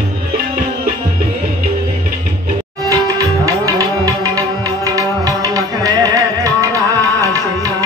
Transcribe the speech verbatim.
(no speech)